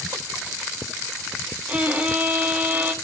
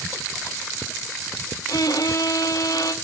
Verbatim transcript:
(no speech)